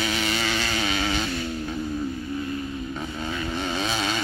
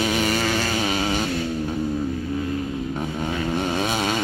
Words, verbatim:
(no speech)